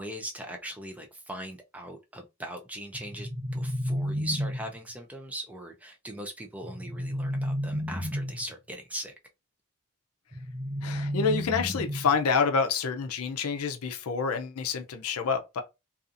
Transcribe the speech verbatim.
ways to actually like find out about gene changes before you start having symptoms, or do most people only really learn about them after they start getting sick? You know, you can actually find out about certain gene changes before any symptoms show up, but